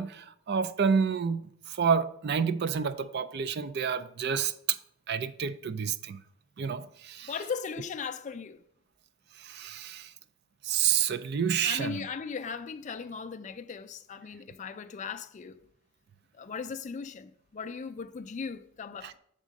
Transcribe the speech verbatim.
Often, for ninety percent of the population, they are just addicted to this thing. You know, What is the solution as per you? I mean, you. solution. I mean, you have been telling all the negatives. I mean, if I were to ask you, uh, what is the solution? What do you? What would you come up?